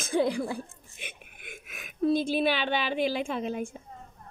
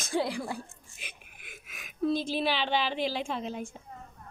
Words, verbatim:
यसलाई निक्लिन आड्दा आड्दै यसलाई थकेलाई छ।